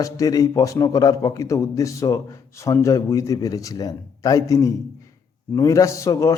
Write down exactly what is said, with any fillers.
যুক্তরাষ্ট্রের এই প্রশ্ন করার প্রকৃত উদ্দেশ্য সঞ্জয় বুঝতে পেরেছিলেন। তাই তিনি নৈরাশ্যগ্রস্ত